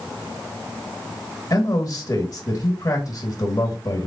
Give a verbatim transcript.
M O states that he practices the love bite